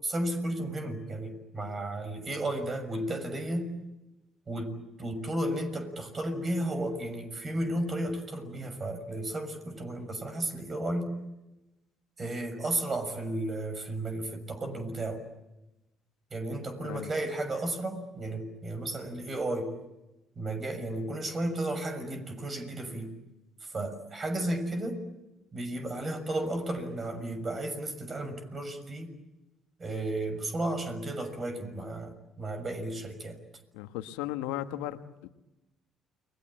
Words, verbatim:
السايبر سيكيورتي مهم يعني مع الاي اي ده والداتا دي وال- والطرق اللي انت بتختلط بيها، هو يعني في مليون طريقه تختلط بيها. فالسايبر سيكيورتي مهم، بس انا حاسس الاي اي اسرع في ال- في المج- في التقدم بتاعه. يعني انت كل ما تلاقي الحاجه اسرع، يعني يعني مثلا الاي اي مجال، يعني كل شويه بتظهر حاجه جديده، تكنولوجيا جديده فيه. فحاجه زي كده بيبقى عليها طلب اكتر، لان بيبقى عايز الناس تتعلم التكنولوجيا دي آه، بسرعه عشان تقدر تواكب مع مع باقي الشركات. يعني خصوصا ان هو يعتبر